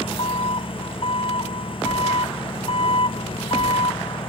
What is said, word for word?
(no speech)